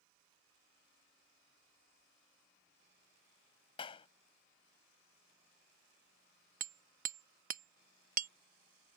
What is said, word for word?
(no speech)